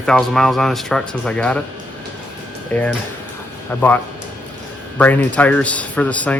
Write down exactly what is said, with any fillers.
thousand miles on this truck since I got it, and I bought brand new tires for this thing.